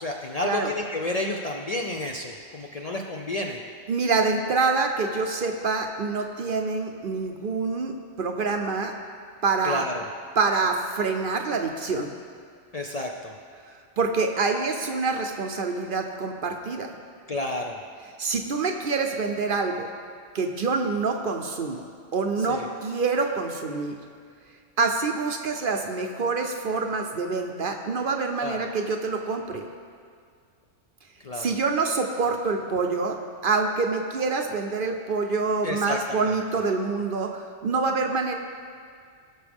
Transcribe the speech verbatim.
O sea, en algo claro. tienen que ver ellos también en eso, como que no les conviene. Mira, de entrada, que yo sepa, no tienen ningún programa para, claro. para frenar la adicción. Exacto. Porque ahí es una responsabilidad compartida. Claro. Si tú me quieres vender algo que yo no consumo o no sí. quiero consumir, así busques las mejores formas de venta, no va a haber manera claro. que yo te lo compre. Claro. Si yo no soporto el pollo, aunque me quieras vender el pollo más bonito del mundo, no va a haber manera